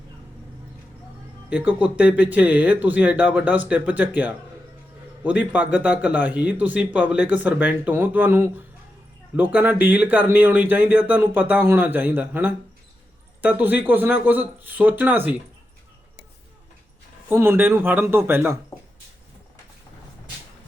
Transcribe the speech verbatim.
ਇੱਕ ਕੁੱਤੇ ਪਿੱਛੇ ਤੁਸੀਂ ਐਡਾ ਵੱਡਾ ਸਟੈਪ ਚੱਕਿਆ, ਉਹਦੀ ਪੱਗ ਤੱਕ ਲਾਹੀ। ਤੁਸੀਂ ਪਬਲਿਕ ਸਰਵੈਂਟ ਹੋ, ਤੁਹਾਨੂੰ ਲੋਕਾਂ ਨਾਲ ਡੀਲ ਕਰਨੀ ਆਉਣੀ ਚਾਹੀਦੀ ਹੈ, ਤੁਹਾਨੂੰ ਪਤਾ ਹੋਣਾ ਚਾਹੀਦਾ ਹੈ ਨਾ। ਤਾਂ ਤੁਸੀਂ ਕੁਛ ਨਾ ਕੁਛ ਸੋਚਣਾ ਸੀ ਉਹ ਮੁੰਡੇ ਨੂੰ ਫੜਨ ਤੋਂ ਪਹਿਲਾਂ।